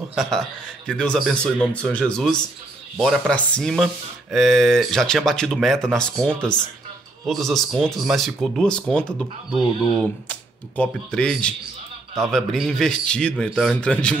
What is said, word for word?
Que Deus abençoe em nome do Senhor Jesus. Bora pra cima. É, já tinha batido meta nas contas, todas as contas, mas ficou duas contas do, do, do, do Copy Trade. Tava abrindo invertido, então entrando de